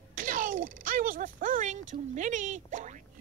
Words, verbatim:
No, I was referring to Minnie.